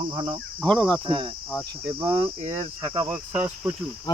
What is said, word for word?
ঘন ঘন গাছ, আচ্ছা, এবং এর শাখা প্রশ্বাস প্রচুর।